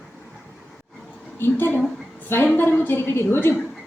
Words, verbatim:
ఇంతలో స్వయంవరము జరిగిడి రోజు